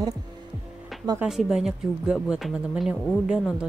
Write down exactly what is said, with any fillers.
Makasih banyak juga buat teman-teman yang udah nonton